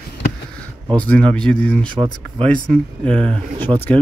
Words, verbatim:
Außerdem habe ich hier diesen schwarz-weißen, äh, schwarz-gelben